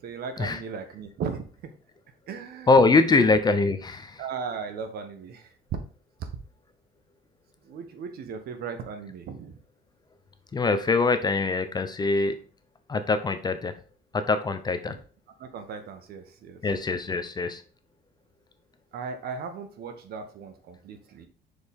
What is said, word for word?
So you like anime like me? Oh, you too like anime. Ah, I love anime. Which which is your favorite anime? You know, my favorite anime, I can say Attack on Titan. Attack on Titan. Attack on Titans, yes, yes. Yes, yes, yes, yes. I I haven't watched that one completely.